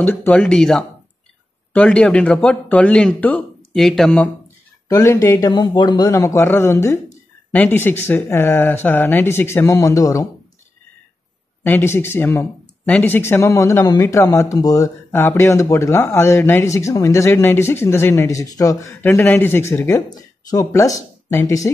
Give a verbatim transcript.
வந்து twelve D தான். Twelve D அப்படின்றப்போ twelve into eight MM twelve into eight MM போடும்போது நமக்கு வர்றது வந்து ninety six ninety six MM வந்து வரும். Ninety six MM ninety six MM வந்து நம்ம மீட்டரா மாற்றும் போது அப்படியே வந்து போட்டுக்கலாம். அது நைன்டி சிக்ஸ் எம்எம் இந்த சைடு நைன்டி சிக்ஸ் இந்த சைடு நைன்டி சிக்ஸ் ஸோ ரெண்டு நைன்டி சிக்ஸ் இருக்குது. So plus ninety six